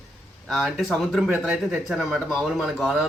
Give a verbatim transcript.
అంటే సముద్రం పీతలు అయితే తెచ్చానమాట. మామూలు మన గోదావరి